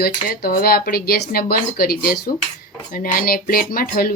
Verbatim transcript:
છે તો હવે આપણે ગેસને બંધ કરી દેશું અને આને એક પ્લેટમાં ઠલવી